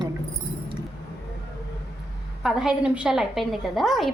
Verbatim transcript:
పదహైదు నిమిషాలు అయిపోయింది కదా.